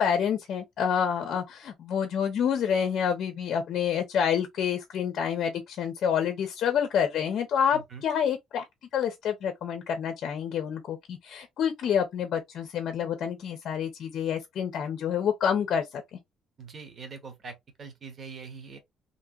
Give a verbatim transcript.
Parents हैं अ अ, वो जो जूझ रहे हैं अभी भी अपने चाइल्ड के स्क्रीन टाइम एडिक्शन से ऑलरेडी स्ट्रगल कर रहे हैं, तो आप हुँ, हुँ। क्या एक प्रैक्टिकल स्टेप रिकमेंड करना चाहेंगे उनको कि क्विकली अपने बच्चों से मतलब होता नहीं कि ये सारी चीजें या स्क्रीन टाइम जो है वो कम कर सके? जी, ये देखो प्रैक्टिकल चीज़ें यही है